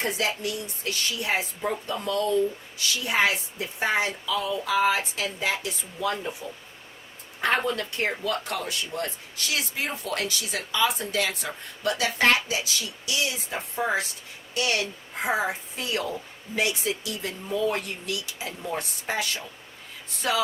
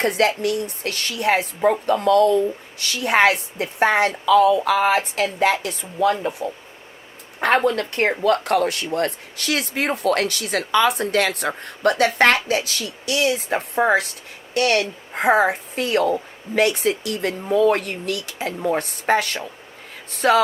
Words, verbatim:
because that means that she has broke the mold. She has defied all odds, and that is wonderful. I wouldn't have cared what color she was. She is beautiful, and she's an awesome dancer. But the fact that she is the first in her field makes it even more unique and more special. So